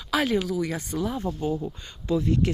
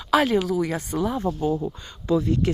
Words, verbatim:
Алілуя, слава Богу, повіки.